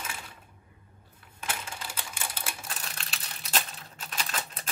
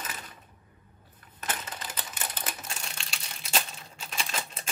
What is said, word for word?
(no speech)